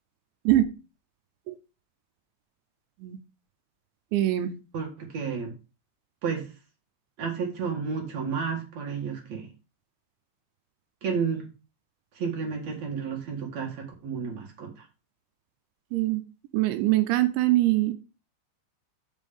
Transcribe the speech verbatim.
Mm. Eh, porque, pues, has hecho mucho más por ellos que que n simplemente tenerlos en tu casa como una mascota. sí, me me encantan y